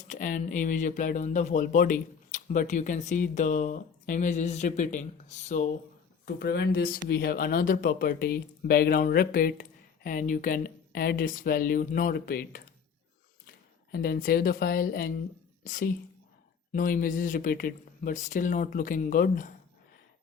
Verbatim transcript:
an image applied on the whole body, but you can see the image is repeating. So to prevent this, we have another property, background repeat, and you can add its value no repeat, and then save the file and see no image is repeated, but still not looking good.